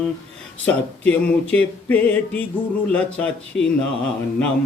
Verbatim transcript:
సత్యము చెప్పేటి గురుల చచ్చినా